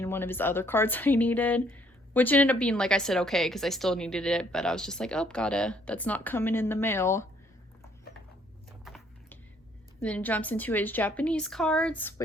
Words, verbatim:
and one of his other cards I needed, which ended up being, like I said, okay, because I still needed it, but I was just like, oh, gotta, that's not coming in the mail. Then it jumps into his Japanese cards,